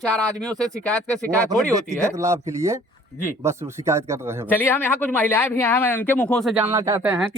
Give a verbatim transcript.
चार आदमियों से शिकायत के शिकायत थोड़ी होती है, लाभ के लिए जी बस शिकायत कर रहे हैं। चलिए हम यहाँ कुछ महिलाएं भी हैं, मैं उनके मुखों से जानना चाहते हैं कि